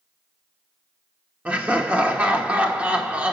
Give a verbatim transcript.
(no speech)